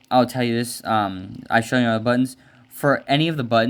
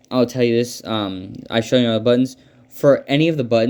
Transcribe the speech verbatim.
I'll tell you this, um, I've shown you all the buttons. For any of the buttons,